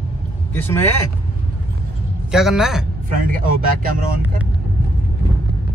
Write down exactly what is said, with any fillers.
किसमें क्या करना है? फ्रंट बैक कैमरा ऑन कर।